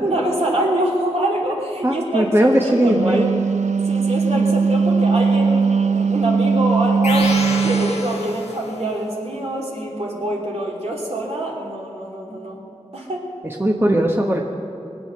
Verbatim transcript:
Una vez al año o algo. Ah, y es pues veo que sigue igual. Sí, sí, es una excepción porque hay un amigo o algo que le digo, vienen familiares míos y pues voy, pero yo sola, no, no, no, no. Es muy curioso porque